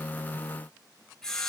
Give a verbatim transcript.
(no speech)